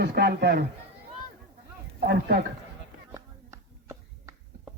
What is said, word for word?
स्थान पर अब तक